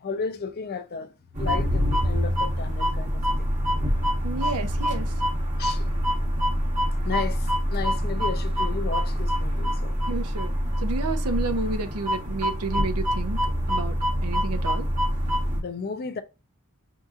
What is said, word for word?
always looking at the light at the end of the tunnel kind of thing. Yes, yes. Nice, nice. Maybe I should really watch this movie. So You should. So, do you have a similar movie that you that made really made you think about anything at all? the movie that